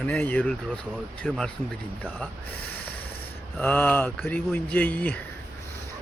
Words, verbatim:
예를 들어서 제가 말씀드립니다. 아, 그리고 이제 이